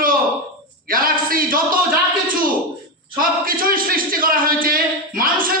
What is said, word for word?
Galaxy যত যা কিছু সবকিছুই সৃষ্টি করা হয়েছে মানুষের